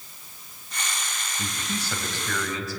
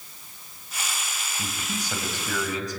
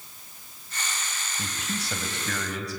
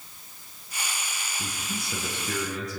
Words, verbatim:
The piece of experience